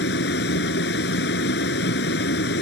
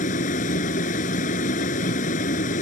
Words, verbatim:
(no speech)